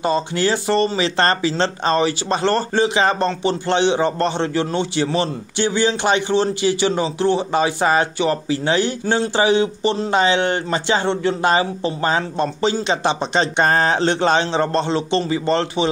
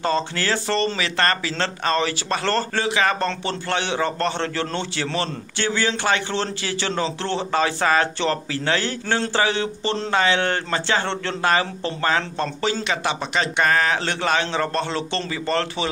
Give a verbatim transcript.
ต่อเนี้ยโซมเมตาปินัดเอาฉบับล้อเลือกการบองปนเพลย์รอบรถยนต์นู้เจียมนเจียเวียงคลายครวนเจียจนรองครัวดอยซาจอบปีนี้หนึ่งตรปนได้มาจ้ารถยนต์ดาวปมบานบอมปิ้งกระตับปากกาเลือกลางรอบรถกงวิบอลทัว